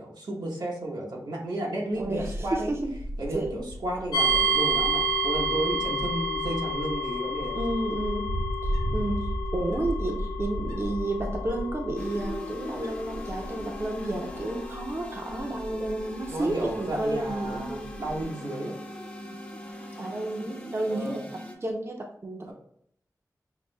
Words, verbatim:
kiểu super set xong kiểu tập nặng, nghĩ là deadlift hay là squat ấy. Cái việc kiểu squat thì là phải vô nắm mạnh. Có lần tôi bị chấn thương dây chằng lưng vì vấn đề đấy. Ừ, ừ. Ừ. Ủa gì, gì, gì, gì bà tập lưng có bị uh, kiểu đau lưng không? Chợ tôi tập lưng giờ kiểu khó thở, đau lưng, nó xíu kiểu dạng là đau bên dưới. À đây, đây là tập chân với tập tập